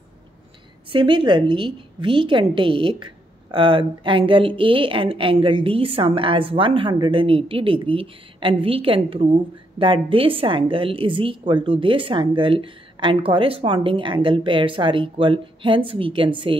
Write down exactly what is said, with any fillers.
Similarly, we can take uh, angle A and angle D sum as one hundred eighty degree, and we can prove that this angle is equal to this angle and corresponding angle pairs are equal. Hence, we can say